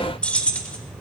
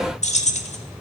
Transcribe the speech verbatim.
(no speech)